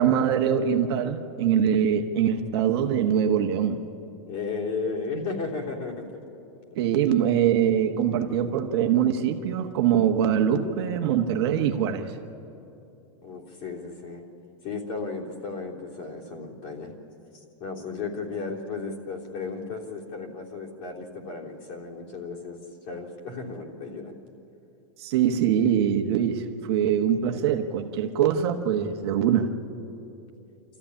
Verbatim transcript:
Madre Oriental en el, en el estado de Nuevo León. Eh. Sí, eh, compartido por tres municipios como Guadalupe, Monterrey y Juárez. Uf, sí, sí, sí. Sí, está bonito, está bonito esa, esa montaña. Bueno, pues yo creo que ya después de estas preguntas, este repaso de estar listo para mi examen. Muchas gracias, Charles, por tu ayuda. Sí, sí, Luis, fue un placer. Cualquier cosa, pues de una.